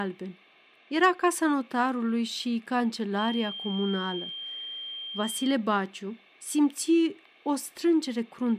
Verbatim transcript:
galben. Era casa notarului și cancelaria comunală. Vasile Baciu simți o strângere cruntă